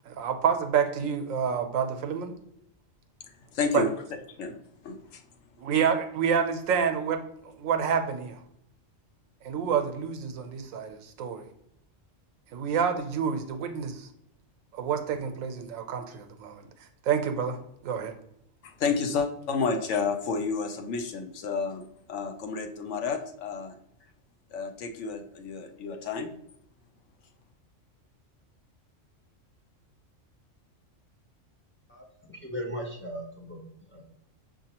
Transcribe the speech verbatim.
I'll pass it back to you, uh, Brother Philemon. Thank but you. Yeah. We are, we understand what what happened here, and who are the losers on this side of the story, and we are the juries, the witness of what's taking place in our country at the moment. Thank you, brother. Go ahead. Thank you so much uh, for your submissions, uh, uh, Comrade Marat. Uh, uh, take your, your your time. Thank you very much, uh,